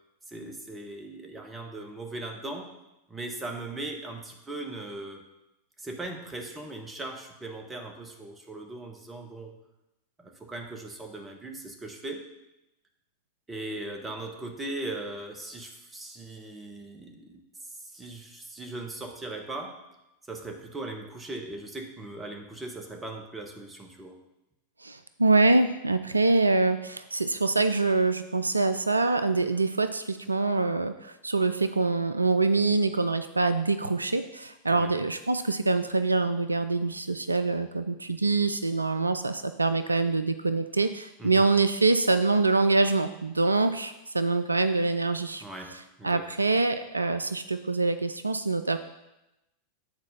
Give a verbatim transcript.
c'est c'est il y a rien de mauvais là-dedans, mais ça me met un petit peu une, heu, c'est pas une pression, mais une charge supplémentaire un peu sur sur le dos en disant: «Bon, il faut quand même que je sorte de ma bulle», c'est ce que je fais et heu, d'un autre côté, heu, si je f si si j si je ne sortirais pas, ça serait plutôt aller me coucher et je sais que me aller me coucher, ça serait pas non plus la solution, tu vois? Ouais, après, heu, c'est c'est pour ça que je je pensais à ça. Des des fois, typiquement, heu, sur le fait qu'on on rumine et qu'on n'arrive pas à décrocher. Alors Ouais. des je pense que c'est quand même très bien, hein, de garder une vie sociale, heu, comme tu dis, c'est normalement ça ça permet quand même de déconnecter. Mmh Mais mh. en effet, ça demande de l'engagement, donc ça demande quand même de l'énergie. Ouais, exact. Après, heu, si je te posais la question, c'est nota